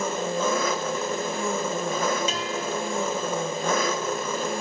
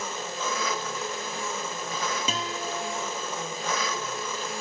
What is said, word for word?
(no speech)